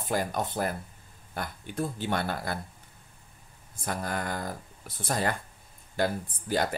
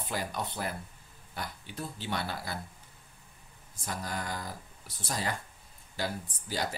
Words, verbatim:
offline offline. Nah, itu gimana kan? Sangat susah ya. Dan di A T